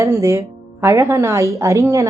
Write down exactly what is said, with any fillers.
வளர்ந்து அழகனாய் அறிஞனாய்